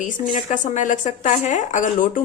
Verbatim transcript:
बीस मिनट का समय लग सकता है। अगर लो टू